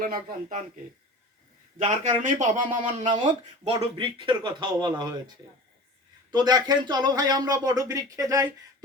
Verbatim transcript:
সন্তানকে, যার কারণে বাবা মামার নামক বড় বৃক্ষের কথাও বলা হয়েছে। তো দেখেন, চলো ভাই আমরা বড় বৃক্ষে যাই।